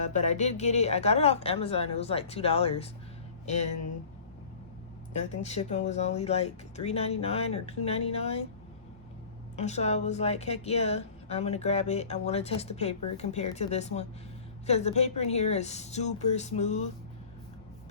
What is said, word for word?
Uh, but I did get it. I got it off Amazon. It was like two dollars. And I think shipping was only like three ninety-nine or two ninety-nine. And so I was like, heck yeah, I'm going to grab it. I want to test the paper compared to this one. Because the paper in here is super smooth.